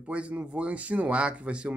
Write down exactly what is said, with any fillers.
Depois não vou insinuar que vai ser